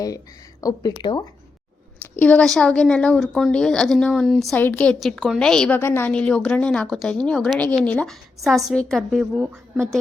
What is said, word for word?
ಉಪ್ಪಿಟ್ಟು. ಇವಾಗ ಶಾವಿಗೆನೆಲ್ಲ ಹುರ್ಕೊಂಡು ಅದನ್ನು ಒಂದು ಸೈಡ್ಗೆ ಎತ್ತಿಟ್ಕೊಂಡೆ. ಇವಾಗ ನಾನಿಲ್ಲಿ ಒಗ್ಗರಣೆನ ಹಾಕೋತಾ ಇದ್ದೀನಿ. ಒಗ್ಗರಣೆಗೆ ಏನಿಲ್ಲ, ಸಾಸಿವೆ, ಕರಿಬೇವು ಮತ್ತು